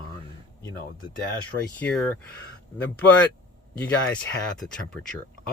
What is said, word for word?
on, you know, the dash right here. But you guys have the temperature up.